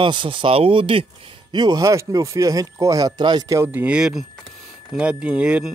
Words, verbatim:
Nossa, saúde. E o resto, meu filho, a gente corre atrás, que é o dinheiro, né? Dinheiro